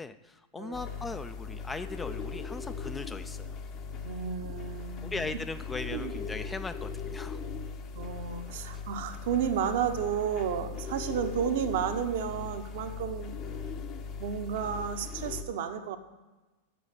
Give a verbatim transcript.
엄마 아빠의 얼굴이 아이들의 얼굴이 항상 그늘져 있어요. 우리 아이들은 그거에 비하면 굉장히 해맑거든요. 어, 아, 돈이 많아도 사실은 돈이 많으면 그만큼 뭔가 스트레스도 많을 것 같아요.